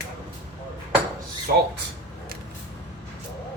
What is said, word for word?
Salt.